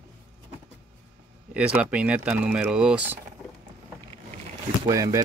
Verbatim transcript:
es la peineta número dos y pueden ver